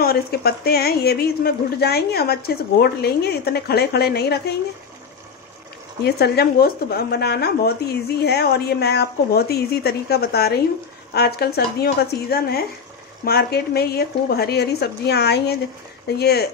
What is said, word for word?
और इसके पत्ते हैं ये भी इसमें घुट जाएंगे, हम अच्छे से घोट लेंगे, इतने खड़े खड़े नहीं रखेंगे। ये शलजम गोश्त बनाना बहुत ही इजी है और ये मैं आपको बहुत ही इजी तरीका बता रही हूँ। आजकल सर्दियों का सीज़न है, मार्केट में ये खूब हरी हरी सब्जियाँ आई हैं। ये